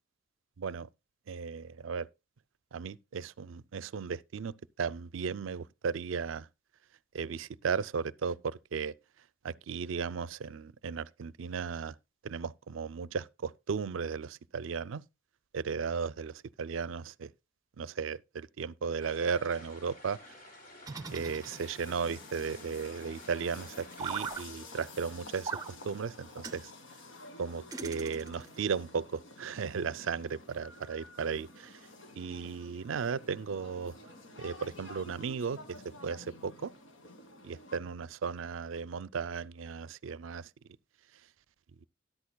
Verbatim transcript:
Bueno, eh, a ver, a mí es un, es un destino que también me gustaría eh, visitar, sobre todo porque aquí, digamos, en, en Argentina tenemos como muchas costumbres de los italianos, heredados de los italianos, eh, no sé, del tiempo de la guerra en Europa, eh, se llenó, viste, de, de- de italianos aquí y trajeron muchas de sus costumbres, entonces como que nos tira un poco la sangre para, para ir para ahí. Y nada, tengo, eh, por ejemplo, un amigo que se fue hace poco y está en una zona de montañas y demás. Y,